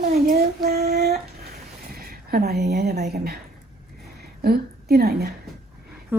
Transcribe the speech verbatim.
มาเยอะมากอะไรอย่างเงี้ยอะไรกันเนี่ยเออที่ไหนเนี่ย